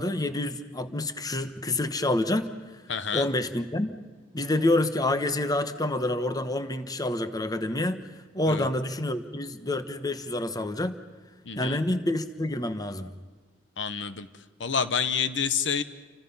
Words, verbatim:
yedi yüz altmış küsür, küsür kişi alacak. Hı hı. on beş binden. Biz de diyoruz ki A G S'yi daha açıklamadılar. Oradan on bin kişi alacaklar akademiye. Oradan Evet. da düşünüyoruz ki biz dört yüz beş yüz arası alacak. Hı Yani hı. benim ilk beş yüze girmem lazım. Anladım. Valla ben Y D S